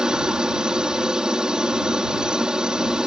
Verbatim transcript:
(no speech)